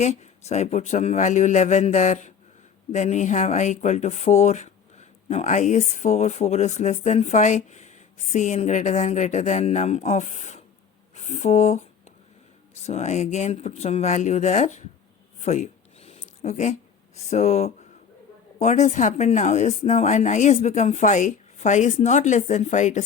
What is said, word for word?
Okay, so I put some value eleven there. Then we have I equal to four. Now I is four, four is less than five. Cn greater than greater than num of four. So I again put some value there for you. Okay, so what has happened now is now and I has become five. five is not less than five, it is